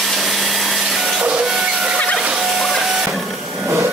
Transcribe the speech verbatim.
(no speech)